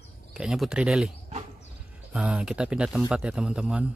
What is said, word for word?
Kayaknya Putri Deli. Nah, kita pindah tempat ya teman-teman.